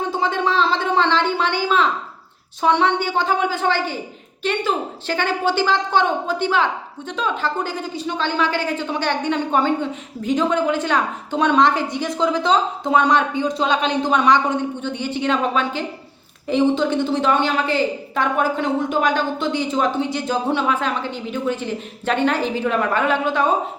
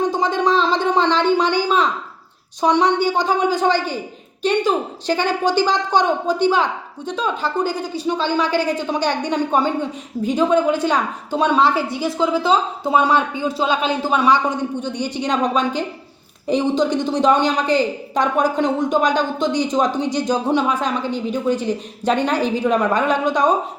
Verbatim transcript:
তোমাদের মা আমাদেরও মা, নারী মানেই মা, সম্মান দিয়ে কথা বলবে সবাইকে, কিন্তু সেখানে প্রতিবাদ করো, প্রতিবাদ, বুঝছো তো? ঠাকুর রেখেছো, কৃষ্ণ কালী মাকে রেখেছো। তোমাকে একদিন আমি কমেন্ট ভিডিও করে বলেছিলাম তোমার মাকে জিজ্ঞেস করবে তো তোমার মার পিওর চলাকালীন তোমার মা কোনোদিন পুজো দিয়েছি কিনা ভগবানকে। এই উত্তর কিন্তু তুমি দাওনি আমাকে, তারপর ওখানে উল্টো পাল্টা উত্তর দিয়েছো, আর তুমি যে জঘন্য ভাষায় আমাকে নিয়ে ভিডিও করেছিলে। জানি না এই ভিডিওটা আমার ভালো লাগলো, তাও